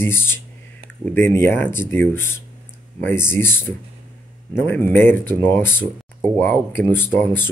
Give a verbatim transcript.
existe o D N A de Deus, mas isto não é mérito nosso ou algo que nos torna